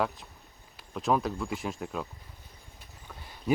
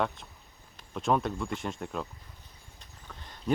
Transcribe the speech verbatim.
Początek dwutysięcznych roku.